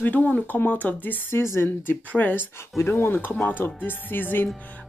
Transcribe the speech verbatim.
We don't want to come out of this season depressed. We don't want to come out of this season